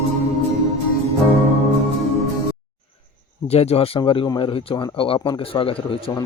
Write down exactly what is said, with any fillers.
जय जोहार संगवारी, मैं रोहित चौहान और आपन के स्वागत है रोहित चौहान